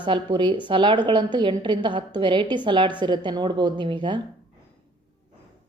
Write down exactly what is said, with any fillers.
ಮಸಾಲೆ ಪೂರಿ. ಸಲಾಡ್ಗಳಂತೂ ಎಂಟರಿಂದ ಹತ್ತು ವೆರೈಟಿ ಸಲಾಡ್ಸ್ ಇರುತ್ತೆ, ನೋಡ್ಬೋದು ನೀವೀಗ.